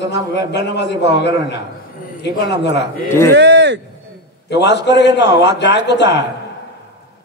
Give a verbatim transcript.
বেনামাজি পাওয়া গেল না, কি করলাম তারা? ওয়াজ করে কেন? ওয়াজ যায় কোথায়?